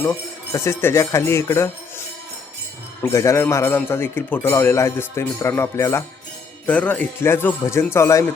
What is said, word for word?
तसेच त्याच्या खाली इकडं गजानन महाराजांचा देखील फोटो लावलेला आहे दिसतोय मित्रांनो आपल्याला। तर इथल्या जो भजन चालू आहे